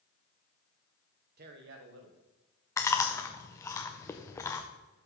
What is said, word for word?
Terry, yet a little.